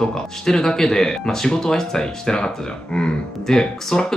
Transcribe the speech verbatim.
とかしてるだけで、まあ仕事は一切してなかったじゃん。うん。で、クソ楽